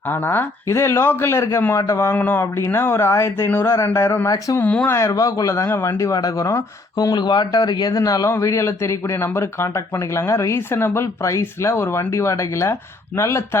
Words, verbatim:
ஆனால் இதே லோக்கலில் இருக்க மாட்டை வாங்கணும் அப்படின்னா ஒரு ஆயிரத்தி ஐநூறுரூவா ரெண்டாயிரரூவா மேக்ஸிமம் மூணாயிரம் ரூபாய்க்குள்ளே தாங்க வண்டி வாடகை வரும். உங்களுக்கு வாட்டவர் எதுனாலும் வீடியோவில் தெரியக்கூடிய நம்பருக்கு காண்டாக்ட் பண்ணிக்கலாங்க. ரீசனபிள் ப்ரைஸில் ஒரு வண்டி வாடகையில் நல்ல